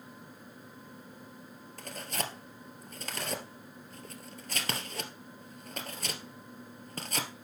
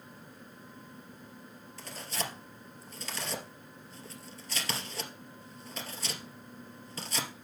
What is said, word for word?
(no speech)